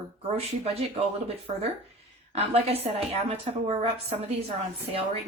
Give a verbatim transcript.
grocery budget go a little bit further. Um, like I said, I am a Tupperware rep. Some of these are on sale right